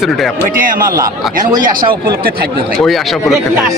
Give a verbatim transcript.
ওইটাই আমার লাভ, ওই আশা উপলক্ষে থাকবে ভাই, ওই আশা উপলক্ষে।